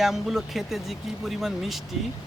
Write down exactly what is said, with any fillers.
আমগুলো খেতে যে কি পরিমাণ মিষ্টি।